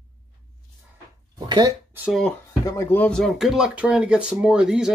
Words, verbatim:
Okay, so got my gloves on. Good luck trying to get some more of these.